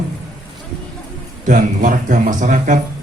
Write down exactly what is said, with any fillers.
dan warga masyarakat